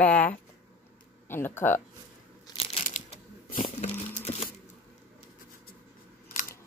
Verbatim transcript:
bath and the cup.